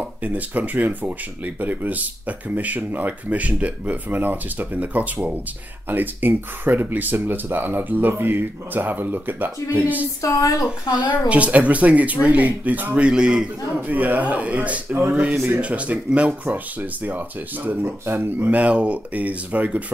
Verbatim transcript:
in this country, unfortunately, but it was a commission. I commissioned it from an artist up in the Cotswolds, and it's incredibly similar to that, and I'd love right, you right. to have a look at that piece. Do you piece. mean in style or colour? Or just everything. It's really, really it's oh, really, oh, yeah, oh, it's right. really interesting. Mel Cross is the artist, Mel and, and Mel is a very good friend